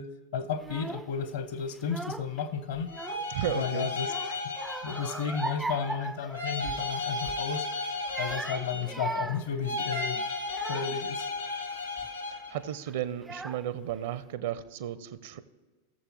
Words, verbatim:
was abgeht, obwohl das halt so das Dümmste ist, was man machen kann. Aber ja, das, deswegen manchmal mache ich da mein Handy dann einfach aus, weil das halt meinem Schlaf auch nicht wirklich äh, förderlich ist. Hattest du denn schon mal darüber nachgedacht, so zu tra-